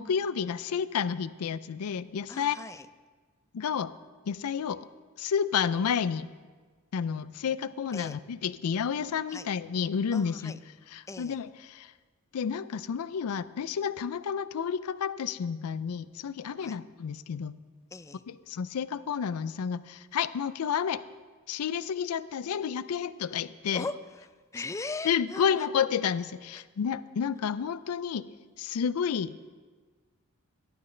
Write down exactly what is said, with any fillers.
木曜日が聖火の日ってやつで、野菜が、野菜をスーパーの前にあの青果コーナーが出てきて、八百屋さんみたいに売るんですよ。で、でなんかその日は私がたまたま通りかかった瞬間に、その日雨だったんですけど、その青果コーナーのおじさんが「はい、もう今日雨仕入れすぎちゃった、全部ひゃくえん」とか言ってすっごい残ってたんですよ。ななんか本当にすごい